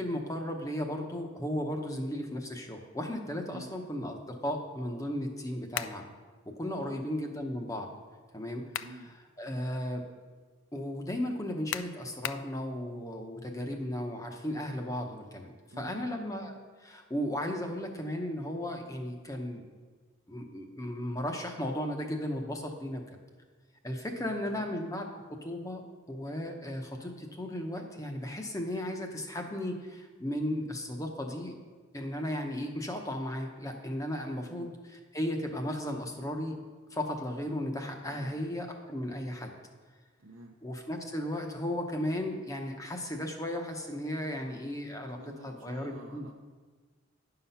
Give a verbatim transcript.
المقرب ليّا برضه هو برضه زميلي في نفس الشغل، وإحنا التلاتة أصلًا كنا أصدقاء من ضمن الteam بتاع العمل، وكنا قريبين جدًا من بعض، تمام؟ آآ ودايمًا كنا بنشارك أسرارنا و وتجاربنا وعارفين أهل بعض والكلام ده. فأنا لمّا و وعايز أقول لك كمان إن هو يعني كان م م مرشّح موضوعنا ده جدًا واتبسط بينا بجد. الفكرة إن أنا من بعد الخطوبة وآآ خطيبتي طول الوقت يعني باحس إن هي عايزة تسحبني من الصداقة دي، إن أنا يعني إيه، مش أقطع معاه، لأ، إن أنا المفروض هي تبقى مخزن أسراري فقط لا غير، وإن ده حقها هي أكتر من أي حد. إمم. وفي نفس الوقت هو كمان يعني حَس ده شوية وحَس إن هي يعني إيه، علاقتها اتغيّرت بيه.